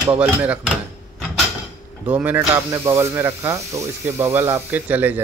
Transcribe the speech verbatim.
Bubble में रखना है। दो मिनट आपने बबल में रखा तो इसके बबल आपके चले जाए।